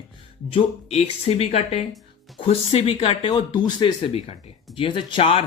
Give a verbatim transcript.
जो एक से भी कटे, खुद से भी कटे और दूसरे से भी कटे, जैसे चार